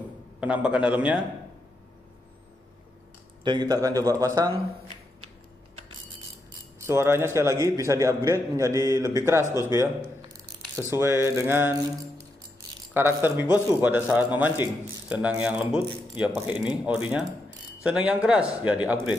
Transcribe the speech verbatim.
penampakan dalamnya. Dan kita akan coba pasang. Suaranya sekali lagi bisa di-upgrade menjadi lebih keras bosku ya, sesuai dengan karakter big bosku pada saat memancing. Senang yang lembut ya pakai ini audinya, senang yang keras ya di-upgrade.